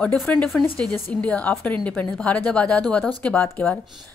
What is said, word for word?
और different different stages India after independence, Bharat जब आज़ाद हुआ था उसके बाद के बाद